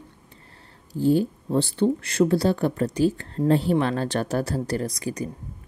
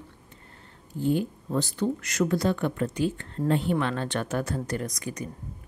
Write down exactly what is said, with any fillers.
ये वस्तु शुभता का प्रतीक नहीं माना जाता धनतेरस के दिन।